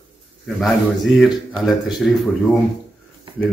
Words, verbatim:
مع الوزير على تشريفه اليوم